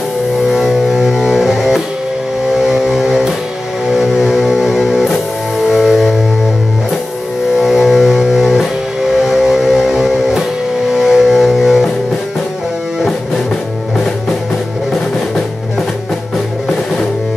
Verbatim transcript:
(no speech)